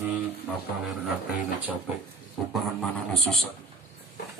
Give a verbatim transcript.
Ini apa R H T ini capek, upahan mana nih susah.